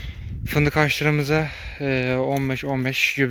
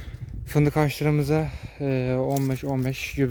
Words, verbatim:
Fındık ağaçlarımıza on beş on beş gübre